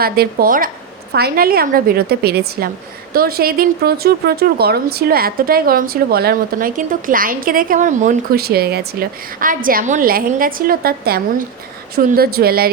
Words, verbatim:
বাদের পর ফাইনালি আমরা বেরোতে পেরেছিলাম। তো সেই দিন প্রচুর প্রচুর গরম ছিল, এতটাই গরম ছিল বলার মতো নয়, কিন্তু ক্লায়েন্টকে দেখে আমার মন খুশি হয়ে গেছিলো। আর যেমন লেহেঙ্গা ছিল তার তেমন সুন্দর জুয়েলারি।